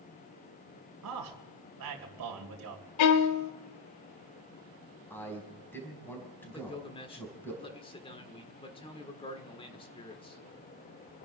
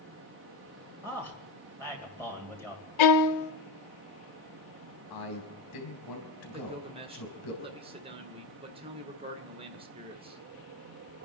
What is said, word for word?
Ah, vagabond with your... I didn't want to go. But Gilgamesh, but, but, let me sit down and weep, but tell me regarding the land of spirits.